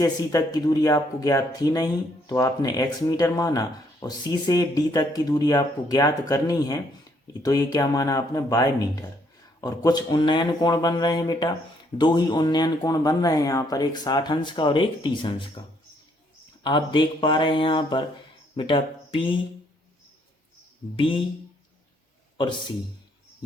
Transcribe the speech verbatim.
से सी तक की दूरी आपको ज्ञात थी नहीं तो आपने एक्स मीटर माना, और सी से डी तक की दूरी आपको ज्ञात करनी है तो ये क्या माना आपने, बाय मीटर। और कुछ उन्नयन कोण बन रहे हैं बेटा, दो ही उन्नयन कोण बन रहे हैं यहाँ पर, एक साठ अंश का और एक तीस अंश का। आप देख पा रहे हैं यहाँ पर बेटा पी, बी और सी,